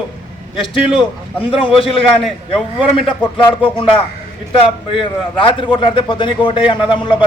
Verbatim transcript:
ఎస్టీలు అందరం ఓసీలు కానీ ఎవరి మింట కొట్లాడుకోకుండా ఇట్లా రాత్రి కొట్లాడితే పొద్దునకి ఒకటే అన్నదమ్ముల